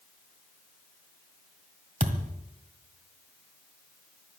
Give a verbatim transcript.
(no speech)